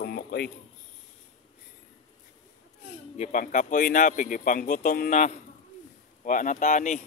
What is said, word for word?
Okay. Gipang kapoy na, pigipang gutom na. Wa na tani.